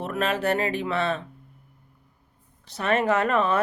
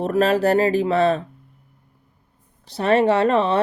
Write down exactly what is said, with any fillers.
ஒரு நாள் தானே அடிமா சாயங்காலம் ஆறு